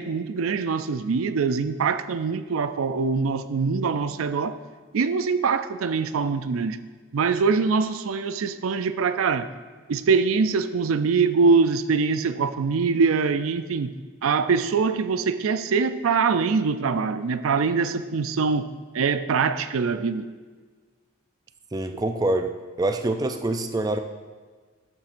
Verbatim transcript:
muito grande nas nossas vidas, impacta muito a, o, nosso, o mundo ao nosso redor e nos impacta também de forma muito grande. Mas hoje o nosso sonho se expande para, cara, experiências com os amigos, experiência com a família, e, enfim, a pessoa que você quer ser para além do trabalho, né? Para além dessa função é, prática da vida. Sim, concordo. Eu acho que outras coisas se tornaram